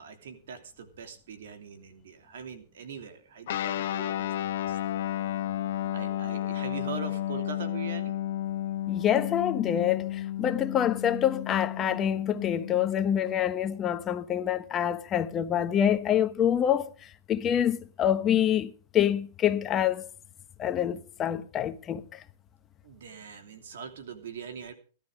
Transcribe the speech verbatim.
I think that's the best biryani in India. I mean, anywhere. I think I, I, have you heard of Kolkata biryani? Yes, I did. But the concept of a- adding potatoes in biryani is not something that as Hyderabadi I, I approve of because uh, we take it as an insult, I think. Damn, insult to the biryani. I